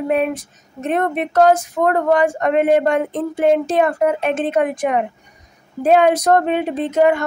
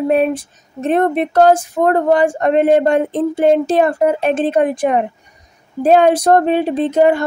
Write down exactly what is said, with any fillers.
settlements grew because food was available in plenty after agriculture. They also built bigger houses